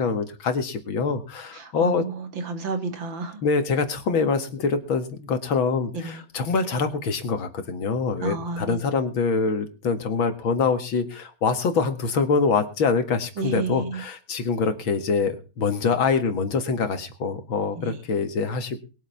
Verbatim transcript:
생각을 먼저 가지시고요. 어 어 네 감사합니다. 네. 제가 처음에 말씀드렸던 것처럼 네네. 정말 잘하고 계신 것 같거든요. 왜 아 다른 네네. 사람들은 정말 번아웃이 왔어도 한 두세 번 왔지 않을까 싶은데도 네. 지금 그렇게 이제 먼저 아이를 먼저 생각하시고 어 네. 그렇게 이제 하시